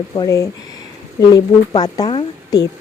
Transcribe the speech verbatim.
তারপরে লেবুর পাতা, তেঁতুল।